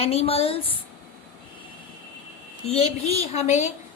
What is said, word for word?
animals, ये भी हमें